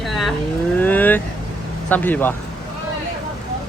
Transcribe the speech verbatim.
เออซ้ำผีป่ะ